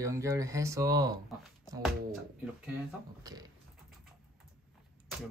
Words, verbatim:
연결해서 오. 자, 이렇게 해서 오케이.